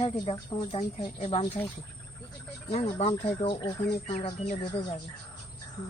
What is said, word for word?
সাইডে দেখ তোমার ডান সাইড বাম সাইডে না না বাম সাইডে ওখানে কাঁকড়া ধরলে বেঁধে যাবে।